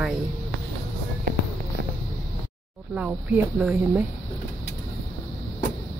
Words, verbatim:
รถเราเพียบเลยเห็นไหม